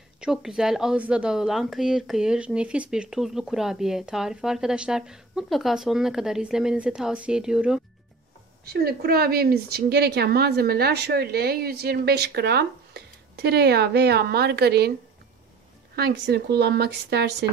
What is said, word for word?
Çok güzel, ağızda dağılan kıyır kıyır nefis bir tuzlu kurabiye tarifi arkadaşlar. Mutlaka sonuna kadar izlemenizi tavsiye ediyorum. Şimdi kurabiyemiz için gereken malzemeler şöyle: yüz yirmi beş gram tereyağı veya margarin, hangisini kullanmak isterseniz.